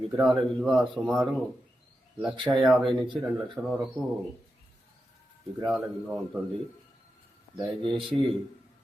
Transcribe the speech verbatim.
విగ్రహాల విలువ సుమారు లక్ష యాభై నుంచి రెండు లక్షల వరకు విగ్రహాల విలువ ఉంటుంది. దయచేసి